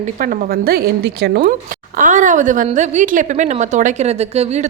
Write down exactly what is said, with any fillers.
கண்டிப்பாக நம்ம வந்து எந்திக்கணும். ஆறாவது வந்து வீட்டில் எப்பயுமே நம்ம துடைக்கிறதுக்கு வீடு